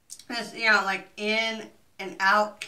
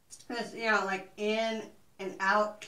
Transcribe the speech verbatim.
It's, you know, like in and out